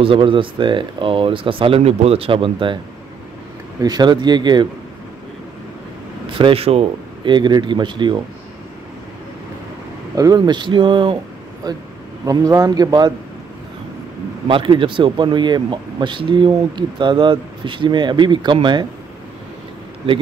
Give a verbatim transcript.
ज़बरदस्त है और इसका सालन भी बहुत अच्छा बनता है। लेकिन शर्त ये कि फ्रेश हो, ए ग्रेड की मछली हो। अभी बस मछलियों रमज़ान के बाद मार्केट जब से ओपन हुई है, मछलियों की तादाद फिशरी में अभी भी कम है,